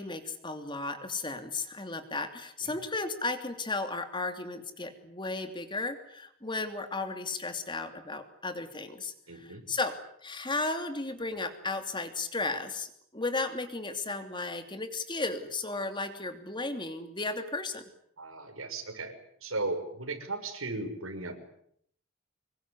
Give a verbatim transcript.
makes a lot of sense. I love that. Sometimes I can tell our arguments get way bigger when we're already stressed out about other things. Hmm. So, how do you bring up outside stress without making it sound like an excuse or like you're blaming the other person? Ah, yes. Okay. So when it comes to bringing up